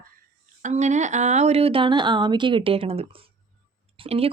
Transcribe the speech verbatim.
അങ്ങനെ ആ ഒരു ഇതാണ് ആമിക്ക് കിട്ടിയേക്കണത്. എനിക്ക്